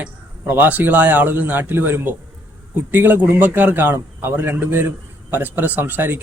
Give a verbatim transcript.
പ്രവാസികളായ ആളുകൾ നാട്ടിൽ വരുമ്പോൾ കുട്ടികളെ കുടുംബക്കാർ കാണും. അവർ രണ്ടുപേരും പരസ്പരം സംസാരിക്കും.